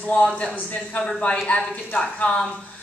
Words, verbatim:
blog that was then covered by advocate dot com.